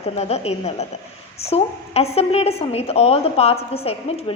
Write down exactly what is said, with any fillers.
എന്നുള്ളത്. സോ അസംബ്ലിയുടെ സമയത്ത് all the parts of the segment will